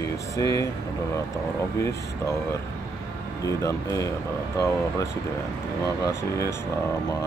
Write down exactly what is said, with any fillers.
C adalah tower office, tower D dan E adalah tower resident. Terima kasih, selamat